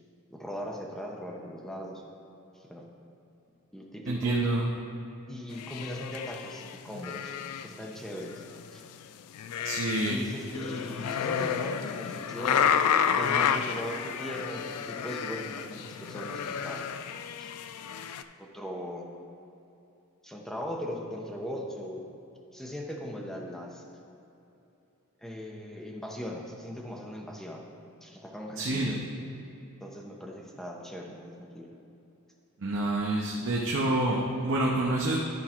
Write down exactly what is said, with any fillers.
rodar hacia atrás, rodar hacia los lados, bueno, lo típico. Entiendo. Y combinación de ataques y combos que están chéveres. Sí. Ese sí, la verdad, yo desde mi jugador que tiene, que puede jugar con bastantes personas contra otro, contra otros o contra bots, o se siente como la- las eh, invasiones, se siente como hacer una invasión, atacar un castillo. Sí, Entonces me parece que está chévere en ese sentido. nice. De hecho, bueno, con ese